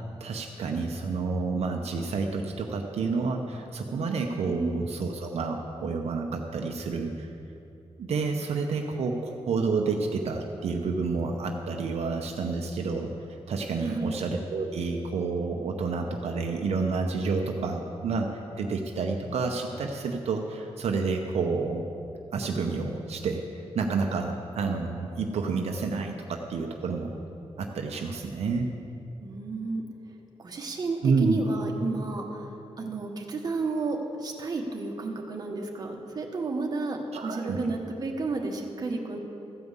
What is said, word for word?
確かにその、まあ、小さい時とかっていうのは、そこまでこう想像が及ばなかったりする。で、それでこう行動できてたっていう部分もあったりはしたんですけど、確かにおっしゃる通り、こう大人とかでいろんな事情とかが出てきたりとか知ったりすると、それでこう足踏みをして、なかなかあの一歩踏み出せないとかっていうところもあったりしますね。うーん。ご自身的にうん。は今、あの、決断をしたいという感覚なんですか？それともまだ、はご自分が納い。得いくまでしっかりこう